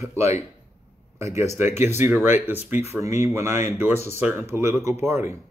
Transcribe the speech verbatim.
like, I guess that gives you the right to speak for me when I endorse a certain political party.